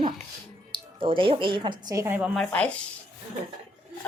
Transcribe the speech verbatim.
তো যাই হোক এই সেইখানে আমার পায়েস